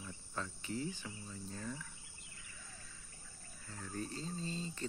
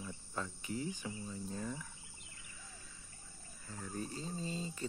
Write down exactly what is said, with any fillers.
Selamat pagi semuanya. Hari ini kita